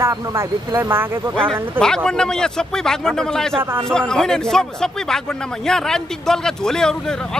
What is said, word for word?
आफ्नो व्यक्तिलाई मागेको कारणले त भागभण्डामा यहाँ सबै भागभण्डामा लागेको छ। होइन सबै भागभण्डामा यहाँ राजनीतिक दलका झोलेहरू